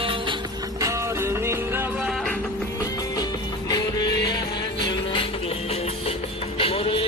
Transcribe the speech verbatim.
(no speech)